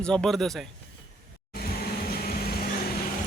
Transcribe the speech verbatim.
जबरदस्त आहे.